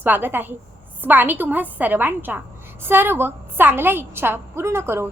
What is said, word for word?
स्वागत आहे. स्वामी तुम्हा सर्वांच्या सर्व चांगल्या इच्छा पूर्ण करो.